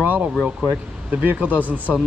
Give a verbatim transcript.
Throttle real quick. The vehicle doesn't suddenly